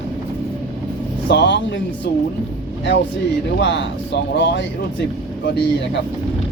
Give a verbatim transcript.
สองหนึ่งศูนย์ แอล ซี หรือว่าสองร้อยรุ่นสิบก็ดีนะครับ